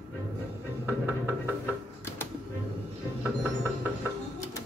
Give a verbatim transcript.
(no speech)